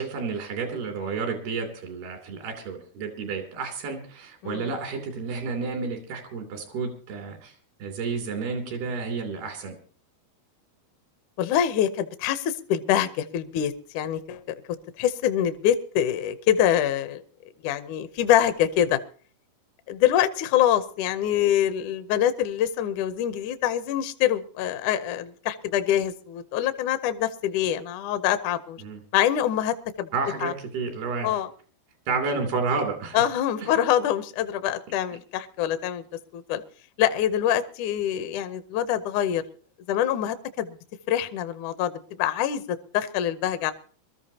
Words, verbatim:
شايفة إن الحاجات اللي اتغيّرت ديّة في ال في الأكل والحاجات دي بقت أحسن والّا إمم. لأ، حتّة اللي إحنا نعمل الكحك والبسكوت آآ زي زمان كده هي اللي أحسن؟ والله هي كانت بتحسّس بالبهجة في البيت، يعني ك كنت تحس إن البيت كده يعني في بهجة كده. دلوقتي خلاص يعني البنات اللي لسه متجوزين جديد عايزين يشتروا آآ آآ الكحك ده جاهز، وتقول لك أنا هاتعب نفسي ليه، أنا هاقعد أتعب ومش إمم. مع إن أمهاتنا كانت آه، حاجات بتتعب كتير، اللي هو آه، تعبانة مفرهدة. آه مفرهدة ومش قادرة بقى تعمل كحك ولا تعمل بسكوت ولا لأ هي دلوقتي يعني الوضع اتغيّر، زمان أمهاتنا كانت بتفرحنا بالموضوع ده، بتبقى عايزة تدخّل البهجة